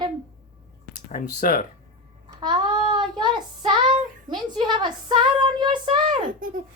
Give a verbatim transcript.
him. I'm sir. Ah, you're a sir? Means you have a sir on your sir.